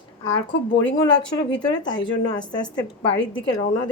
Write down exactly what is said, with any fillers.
আর খুব বোরিংও লাগছিলো ভিতরে, তাই জন্য আস্তে আস্তে বাড়ির দিকে রওনা